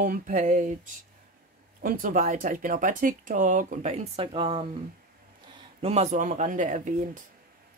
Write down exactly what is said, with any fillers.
Homepage und so weiter. Ich bin auch bei TikTok und bei Instagram. Nur mal so am Rande erwähnt.